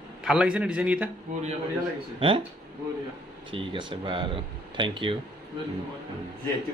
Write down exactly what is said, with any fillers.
ভাল লাগিছে নে ডিজাইন এটা বঢ়িয়া বঢ়িয়া লাগিছে হ্যাঁ বঢ়িয়া ঠিক আছে বাৰু থ্যাংক ইউ